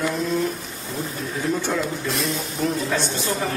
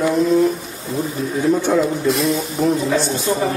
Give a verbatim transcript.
Would the Democrat would the